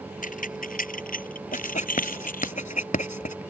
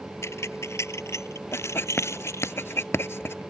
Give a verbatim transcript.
(no speech)